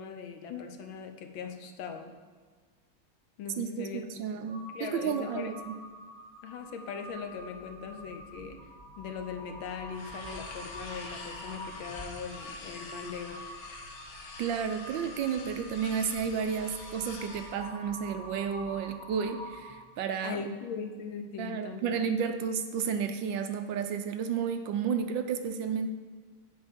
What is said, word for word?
de la persona que te ha asustado. No sé Sí, si sí, he te bien. escuchado. He Claro, y se escuchado algo pare... así. Ajá, se parece a lo que me cuentas de que de lo del metal y sale la forma de la persona que te ha dado el, el mal leve. Claro, creo que aquí en el Perú también así hay varias cosas que te pasan, no sé, el huevo, el cuy, Ah, el para, cuy, sí, sí, sí, claro, para también. limpiar tus, tus energías, ¿no? Por así decirlo, es muy común y creo que especialmente